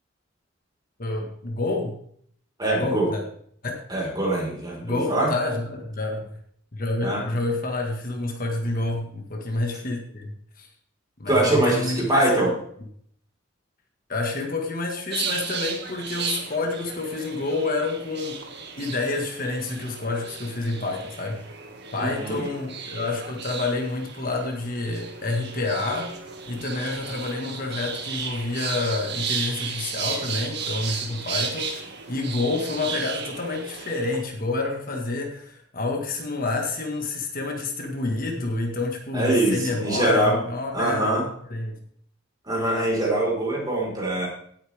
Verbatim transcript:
Uh, Gol? É, Gol? Tá. Go. É, Golang, já ouviu Gol? falar? Tá, já, já, já, ouvi, Já. já ouvi falar, já fiz alguns códigos em Gol, um pouquinho mais difícil. Tu Mas achou não mais tenho difícil muita que Python? experiência. Eu achei um pouquinho mais difícil, mas também porque os códigos que eu fiz em Go eram com ideias diferentes do que os códigos que eu fiz em Python, sabe? Uhum. Python, eu acho que eu trabalhei muito pro lado de R P A e também eu já trabalhei num projeto que envolvia inteligência artificial também, então eu mexi com Python. E Go foi uma pegada totalmente diferente. Go era pra fazer algo que simulasse um sistema distribuído, então, tipo, É sem isso, em memória, geral. uma pegada Aham. diferente. Aham, em geral, o Go é bom para